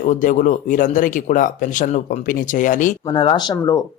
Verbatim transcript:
ఉద్యోగులు వీరందరికీ కూడా పెన్షన్లు పంపిణీ చేయాలి. మన రాష్ట్రంలో